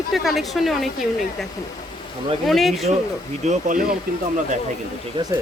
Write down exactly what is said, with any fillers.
একটা কালেকশনে অনেক ইউনিক দেখেন, আমরা কিন্তু ভিডিও ভিডিও কলেও কিন্তু আমরা দেখাই কিন্তু, ঠিক আছে।